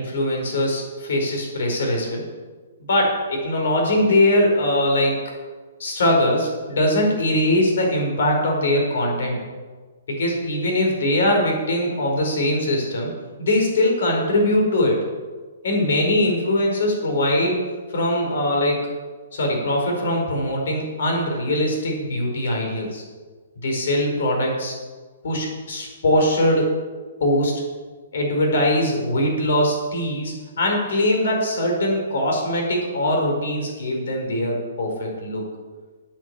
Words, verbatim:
influencers faces pressure as well, but acknowledging their uh, like struggles doesn't erase the impact of their content, because even if they are victim of the same system, they still contribute to it. And many influencers provide from uh, like sorry profit from promoting unrealistic beauty ideals. They sell products, push sponsored posts, advertise weight loss teas, and claim that certain cosmetic or routines gave them their perfect look.